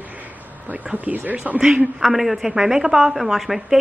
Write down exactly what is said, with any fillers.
like cookies or something. I'm gonna go take my makeup off and wash my face.